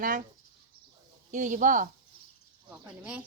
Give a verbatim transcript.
นางยื้ออยู่บ่บอกเพิ่นได้แม่